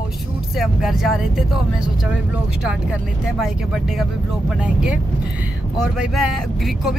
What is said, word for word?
Shoot से हम घर जा रहे थे तो हमने सोचा भाई ब्लॉग स्टार्ट कर लेते हैं, भाई के बर्थडे का भी ब्लॉग बनाएंगे। और भाई मैं ग्रीक को भी